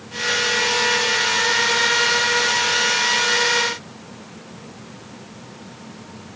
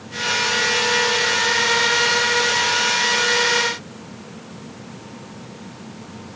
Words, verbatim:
(no speech)